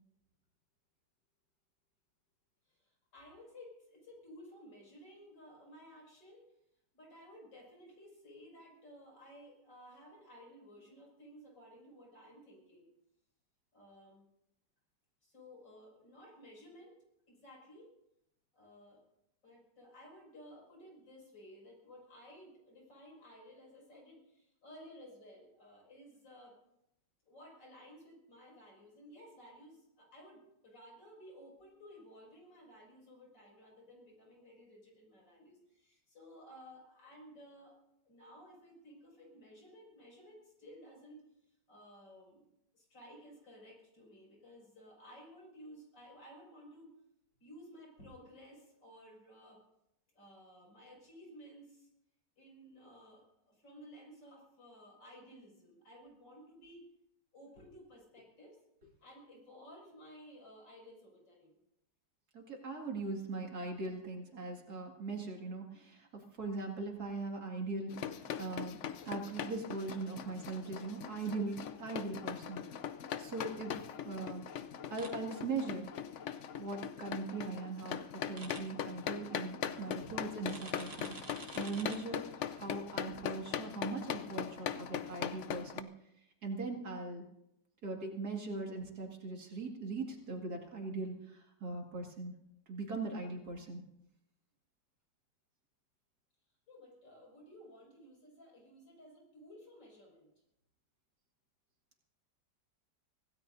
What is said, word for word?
I would say it's, it's a tool for measuring uh, my action, but I would definitely say that uh, I uh, have an ideal version of things according to what I'm thinking. Um, so, uh, not measurement exactly, uh, but uh, I would uh, put it this way that what I define ideal, as I said it earlier as well, uh, is uh, what aligns with my values. And yes, values, I would rather be open to evolving my values over time rather than becoming very rigid in my values. So, uh, and uh, now if I think of it, measurement, measurement still doesn't um strike as correct to me because uh, I won't use, I, I would want to use my progress or uh, uh, my achievements in uh, from the lens of uh, idealism. I would want to be open to perspectives and evolve my uh, ideas over time. Okay, I would use my ideal things as a measure, you know. Uh, For example, if I have an ideal, uh, have this version of myself, is, you know, ideally, ideal person. So if uh, I'll, I'll just measure what currently I am, how currently I feel, and my goals and stuff. And I'll measure how I fall short, how much I fall short of that ideal person, and then I'll uh, take measures and steps to just reach reach to that ideal uh, person, to become that ideal person. No, but uh, would you want to use, as a, use it as a tool for measurement?